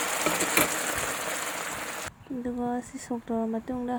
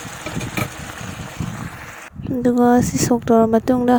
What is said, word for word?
ꯑꯗꯨꯒ ꯁꯤ ꯁꯣꯛ ꯇꯧꯔ ꯃꯇꯨꯡꯗ